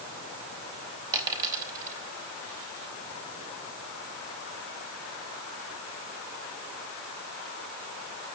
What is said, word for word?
(no speech)